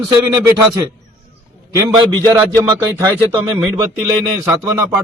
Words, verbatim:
સેવીને બેઠા છે કેમ ભાઈ બીજા રાજ્યમાં કંઈ થાય છે તો અમે મીણબત્તી લઈને સાંત્વના